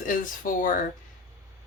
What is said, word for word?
is for